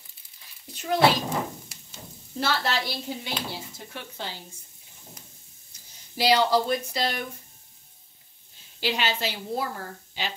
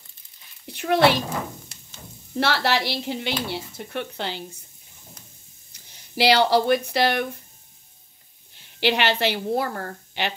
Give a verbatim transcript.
it's really not that inconvenient to cook things. Now, a wood stove, it has a warmer at